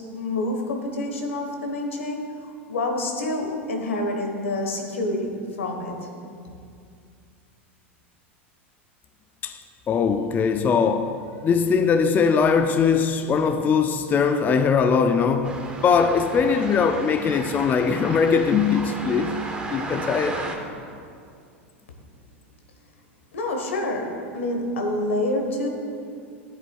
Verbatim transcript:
smooth computation of the main chain while still inheriting the security from it. Okay, so this thing that you say, layer two, is one of those terms I hear a lot, you know. But explain it without making it sound like a marketing pitch, please. You can try it. No, sure. I mean, a layer two